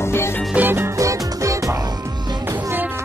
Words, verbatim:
(no speech)